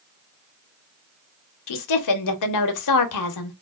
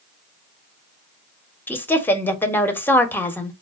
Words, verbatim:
She stiffened at the note of sarcasm.